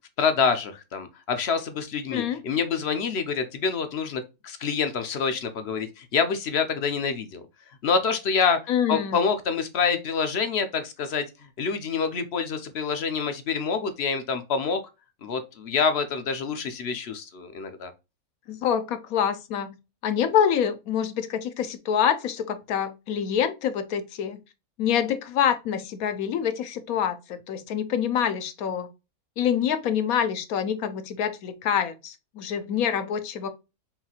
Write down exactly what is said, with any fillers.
в продажах там, общался бы с людьми, М. и мне бы звонили и говорят: "Тебе, ну, вот нужно с клиентом срочно поговорить". Я бы себя тогда ненавидел. Ну, а то, что я по М. помог там исправить приложение, так сказать, люди не могли пользоваться приложением, а теперь могут, я им там помог, вот я в этом даже лучше себя чувствую иногда. Во, как классно. А не было ли, может быть, каких-то ситуаций, что как-то клиенты вот эти неадекватно себя вели в этих ситуациях? То есть они понимали, что или не понимали, что они как бы тебя отвлекают уже вне рабочего